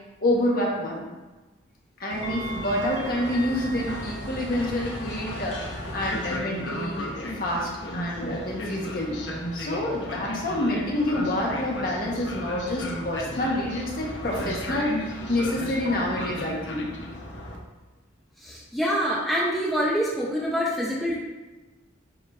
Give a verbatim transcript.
overwhelm one. And if burnout continues, then people eventually quit uh, and uh, mentally fast and uh, then physically. So that's how maintaining a work-life balance is not just personal need, it's a professional necessary nowadays, I think. Yeah, and we've already spoken about physical